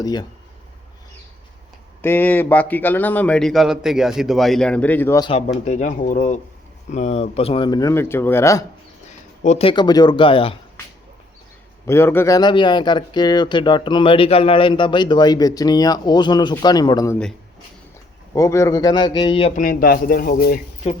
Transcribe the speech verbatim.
ਵਧੀਆ। ਤੇ ਬਾਕੀ ਕੱਲ ਨਾ ਮੈਂ ਮੈਡੀਕਲ ਤੇ ਗਿਆ ਸੀ ਦਵਾਈ ਲੈਣ ਵੀਰੇ, ਜਦੋਂ ਆ ਸਾਬਣ ਤੇ ਜਾਂ ਹੋਰ ਪਸ਼ੂਆਂ ਦੇ ਮਿਨਰਲ ਮਿਕਸਚਰ ਵਗੈਰਾ। ਉੱਥੇ ਇੱਕ ਬਜ਼ੁਰਗ ਆਇਆ, ਬਜ਼ੁਰਗ ਕਹਿੰਦਾ ਵੀ ਐਂ ਕਰਕੇ ਉੱਥੇ ਡਾਕਟਰ ਨੂੰ ਮੈਡੀਕਲ ਵਾਲੇ ਨੇ ਤਾਂ ਬਾਈ ਦਵਾਈ ਵੇਚਣੀ ਆ, ਉਹ ਤੁਹਾਨੂੰ ਸੁੱਕਾ ਨਹੀਂ ਮੁੜਨ ਦਿੰਦੇ। ਉਹ ਬਜ਼ੁਰਗ ਕਹਿੰਦਾ ਕਿ ਜੀ ਆਪਣੇ ਦਸ ਦਿਨ ਹੋ ਗਏ ਝੁੱਟ